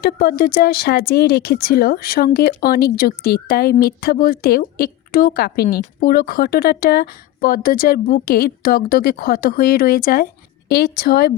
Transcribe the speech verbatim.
পদ্মজা সাজিয়ে রেখেছিল, সঙ্গে অনেক যুক্তি, তাই মিথ্যা বলতেও একটু কাঁপেনি। পুরো ঘটনাটা পদ্মজার বুকে দগদগে ক্ষত হয়ে রয়ে যায়। এই ছয়